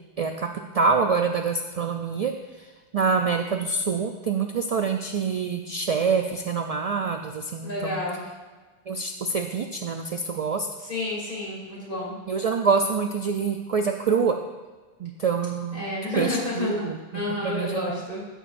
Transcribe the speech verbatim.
é a capital agora da gastronomia na América do Sul. Tem muito restaurante de chefes renomados, assim. Legal. Então, tem o, o ceviche, né? Não sei se tu gosta. Sim, sim, muito bom. Eu já não gosto muito de coisa crua. Então, é. peixe cru. Aham, eu gosto.